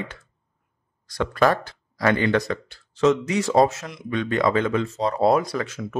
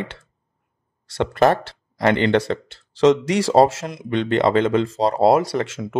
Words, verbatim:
subtract and intercept. So these options will be available for all selection tools.